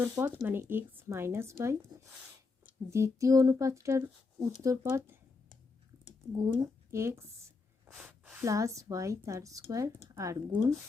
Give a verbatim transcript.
পথ মানে x minus Y, দ্বিতীয় অনুপাতটার উত্তর পথ গুণ এক্স প্লাস ওয়াই তার স্কোয়ার আর গুণ